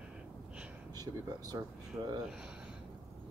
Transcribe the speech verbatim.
Should be about surface right.